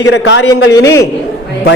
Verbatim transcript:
காரியங்கள் இனி